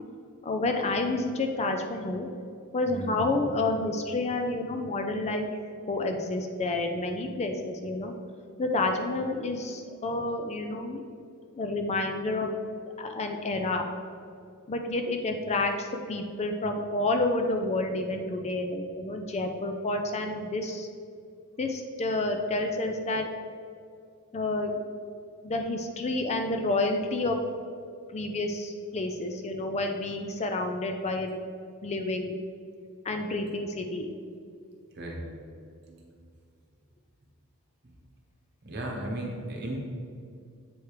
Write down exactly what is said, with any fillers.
uh, when I visited Taj Mahal was how uh, history and you know modern life coexist there in many places. You know, the Taj Mahal is a you know a reminder of an era, but yet it attracts the people from all over the world even today. Like, you know, Jaipur forts, and this this uh, tells us that uh, the history and the royalty of previous places, you know, while being surrounded by a living and breathing city. Right. Yeah, I mean, in